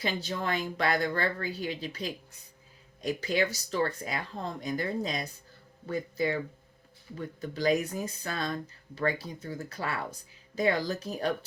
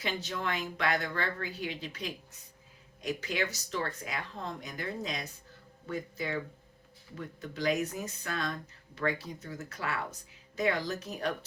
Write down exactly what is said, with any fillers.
conjoined by the reverie here depicts a pair of storks at home in their nest with their with the blazing sun breaking through the clouds. They are looking up